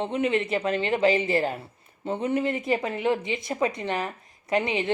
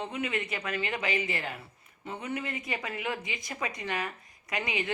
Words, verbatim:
మొగుణ్ణి వెదికే పని మీద బయలుదేరాను. మొగుణ్ణి వెదికే పనిలో దీక్ష పట్టిన కన్య ఎదురు